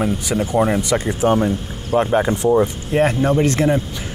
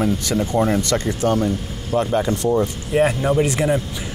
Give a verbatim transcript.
and sit in a corner and suck your thumb and rock back and forth. Yeah, nobody's gonna